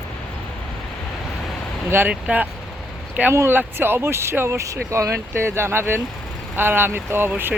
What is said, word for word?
গাড়িটা কেমন লাগছে অবশ্যই অবশ্যই কমেন্টে জানাবেন। আর আমি তো অবশ্যই